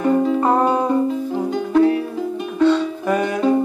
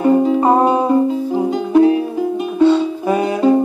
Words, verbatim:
(no speech)